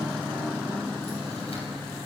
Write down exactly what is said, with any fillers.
(no speech)